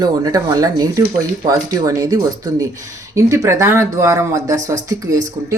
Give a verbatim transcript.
ఉండటం వల్ల నెగిటివ్ పోయి పాజిటివ్ అనేది వస్తుంది. ఇంటి ప్రధాన ద్వారం వద్ద స్వస్తిక్ వేసుకుంటే